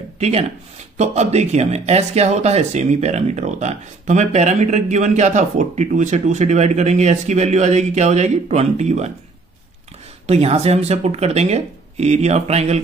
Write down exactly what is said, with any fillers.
ठीक है ना। तो अब देखिए हमें एस क्या होता है, सेमी पैरामीटर होता है। तो हमें पैरामीटर गिवन क्या था, फोर्टी टू से टू से डिवाइड करेंगे, एस की वैल्यू आ जाएगी, क्या हो जाएगी, ट्वेंटी वन। तो यहां से हम इसे पुट कर देंगे, एरिया ऑफ ट्राइंगल